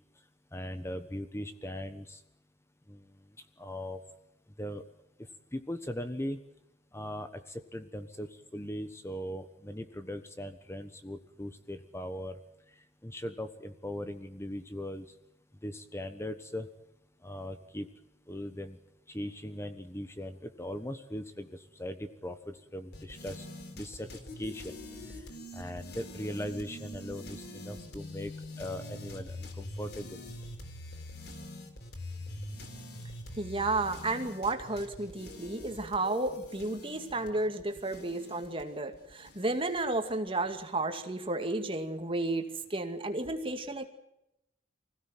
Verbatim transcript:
and uh, beauty stands mm, of the if people suddenly uh, accepted themselves fully, so many products and trends would lose their power. Instead of empowering individuals, these standards uh, uh, keep uh, them chasing an illusion. It almost feels like the society profits from distas- dissatisfaction, and that realization alone is enough to make uh, anyone uncomfortable. Yeah, and what hurts me deeply is how beauty standards differ based on gender. Women are often judged harshly for aging, weight, skin, and even facial